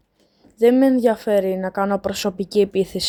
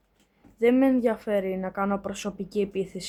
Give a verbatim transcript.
Δεν με ενδιαφέρει να κάνω προσωπική επίθεση.